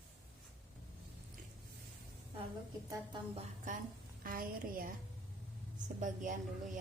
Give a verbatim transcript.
Lalu kita tambahkan air ya, sebagian dulu ya.